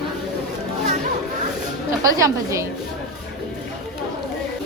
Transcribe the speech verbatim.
चप्पल जाम bhaji